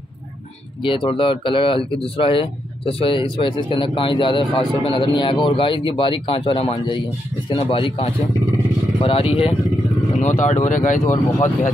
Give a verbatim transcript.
ये थोड़ा सा कलर हल्के दूसरा है, तो इस इस वजह से इसके अंदर कांच ज़्यादा ख़ास तौर पर नज़र नहीं आएगा। और गाइस ये बारीक कांच वाला मान जाइए, इसके अंदर बारीक कांच है, फरारी है, नो तार डोर है गाइस और बहुत बेहतर